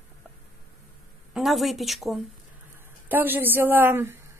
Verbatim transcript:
на выпечку. Также взяла